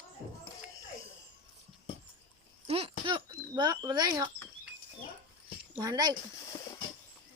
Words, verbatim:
อืมบ่บ่ได้เนาะบ่ได้